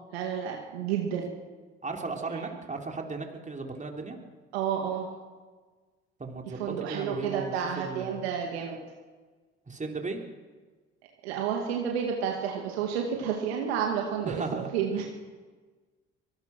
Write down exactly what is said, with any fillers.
لا لا لا جدا. عارفه الاسعار هناك؟ عارفه حد هناك ممكن يظبط لنا الدنيا؟ اه اه. طب ما في تظبطي فندق الدنيا حلو كده ولينا بتاع ونشوف هديان ال- ده جامد. السين ده بي. لا هو هاسيندا بيدا بتاع الساحل، بس هو شركة هاسيندا عاملة فندق اسمه فين.